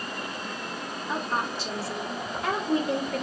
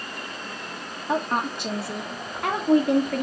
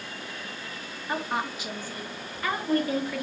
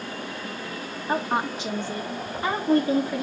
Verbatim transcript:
Oh, Aunt Josie, haven't we been pretty